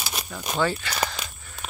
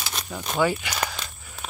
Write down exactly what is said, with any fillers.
Not quite.